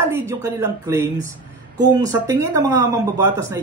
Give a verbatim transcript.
Valid yung kanilang claims kung sa tingin ng mga mambabatas na